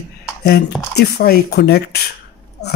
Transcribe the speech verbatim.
And if I connect